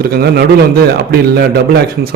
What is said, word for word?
இருக்காங்க. நடுவில் வந்து அப்படி இல்லை, டபுள் ஆக்ஷன்ஸ்